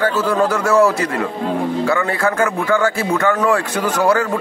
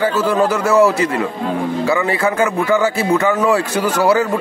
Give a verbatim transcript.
নজর দেওয়া উচিত ছিল, কারণ এখানকার ভোটাররা কি ভোটার নয়, শুধু শহরের